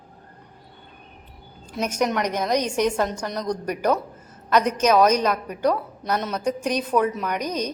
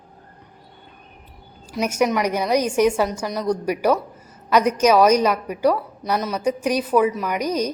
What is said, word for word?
next ಏನು ಮಾಡಿದ್ದೀನಿ ಅಂದರೆ ಈ ಸೈಜ್ ಸಣ್ಣ ಸಣ್ಣ ಉದ್ಬಿಟ್ಟು ಅದಕ್ಕೆ ಆಯಿಲ್ ಹಾಕ್ಬಿಟ್ಟು ನಾನು ಮತ್ತೆ ತ್ರೀ ಫೋಲ್ಡ್ ಮಾಡಿ